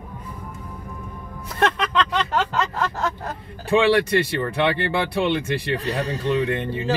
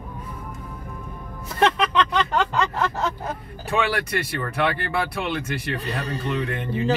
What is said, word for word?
Toilet tissue. We're talking about toilet tissue. If you haven't clued in, you no.